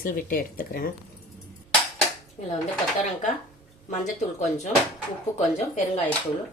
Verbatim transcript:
விட்டு எடுத்துக்கிறேன். இதில் வந்து கொத்தவரங்காய், மஞ்சத்தூள் கொஞ்சம், உப்பு கொஞ்சம், பெருங்காயத்தூள்